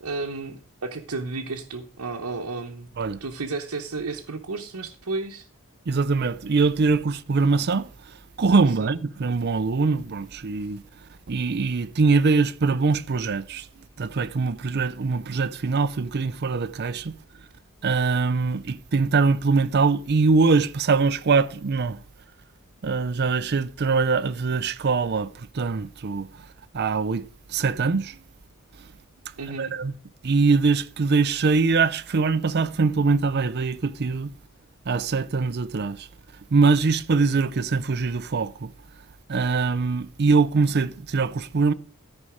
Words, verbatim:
hum, a que é que te dedicas tu? Ou- ou- ou- Olha, Tu fizeste esse, esse percurso, mas depois. exatamente. E eu tirei o curso de programação, correu-me Sim, bem, fui um bom aluno, pronto, e, e, e tinha ideias para bons projetos. Tanto é que o meu projeto, o meu projeto final foi um bocadinho fora da caixa, ahm, e tentaram implementá-lo e hoje, passavam uns quatro, não, ah, já deixei de trabalhar da escola, portanto, há oito, sete anos. uhum, E desde que deixei, acho que foi o ano passado que foi implementada a ideia que eu tive há sete anos atrás. Mas isto para dizer o quê? Sem fugir do foco. Ahm, E eu comecei a tirar o curso de programação.